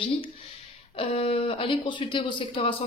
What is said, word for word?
Euh, allez consulter vos secteurs ascendants.